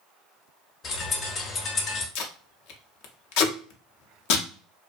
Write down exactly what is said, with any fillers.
(no speech)